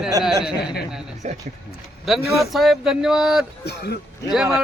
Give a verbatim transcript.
धन्यवाद साहेब, धन्यवाद. जय महाराज.